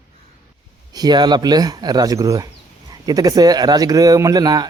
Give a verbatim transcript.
हे आलं आपलं राजगृह. तिथं कसं राजगृह म्हणलं ना